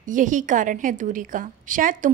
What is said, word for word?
यही कारण है दूरी का। शायद तुम